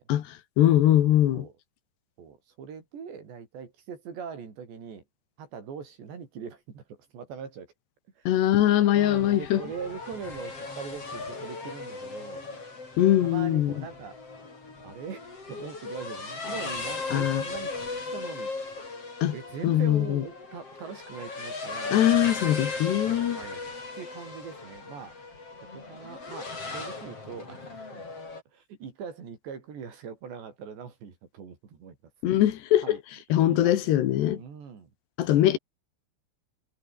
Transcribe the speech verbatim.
あ、うんうんうん。そう、そう、それで、だいたい季節代わりの時に、旗どうしよう、何着ればいいんだろう、またなっちゃうわけ。ああ、迷ううん、で、と迷う。りあえず去年のしっかりベストってそれ着るんだけど、うんたまにこう、うん。なんか、あれと思う時あるよね。いつものにな、これこんなあに着たのに、あ、あ、え、うんうん全然うん。おた楽しくないと思ったら、ああ、そうですね。はい。っていう感じですね。まあ、そこから、まあ、正直言うと、いっかげつにいっかい来るやつが来なかったら何もいいなと思うと思います。うん。いはい。や、本当ですよね。うん。あと、め